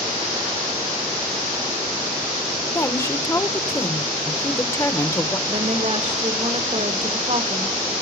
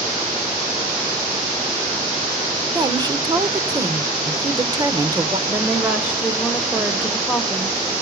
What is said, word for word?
Then she told the king, and he determined to walk the mirage through one accord to the coffin.